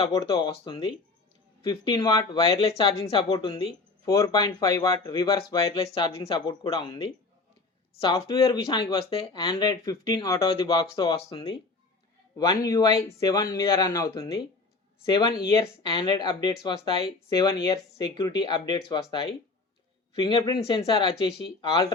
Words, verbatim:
సపోర్ట్తో వస్తుంది. Fifteen what wireless charging support ఉంది. Four point five what reverse wireless charging support కూడా ఉంది. సాఫ్ట్వేర్ విషయానికి వస్తే Android fifteen out of the బాక్స్తో వస్తుంది. వన్ యూఐ సెవెన్ మీద రన్ అవుతుంది. సెవెన్ ఇయర్స్ ఆండ్రాయిడ్ అప్డేట్స్ వస్తాయి. సెవెన్ ఇయర్స్ సెక్యూరిటీ అప్డేట్స్ వస్తాయి. ఫింగర్ ప్రింట్ సెన్సార్ వచ్చేసి ఆల్ట్రా